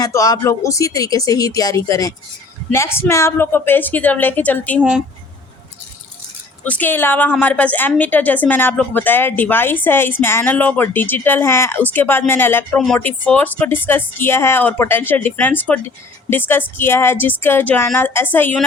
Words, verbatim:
हैं तो आप लोग उसी तरीके से ही तैयारी करें। नेक्स्ट मैं आप लोग को पेज की तरफ लेके चलती हूँ। उसके अलावा हमारे पास एम मीटर, जैसे मैंने आप लोग को बताया, डिवाइस है, इसमें एनालॉग और डिजिटल हैं। उसके बाद मैंने इलेक्ट्रोमोटिव फोर्स को डिस्कस किया है और पोटेंशियल डिफरेंस को डिस्कस किया है, जिसका जो है ना ऐसा यूनिट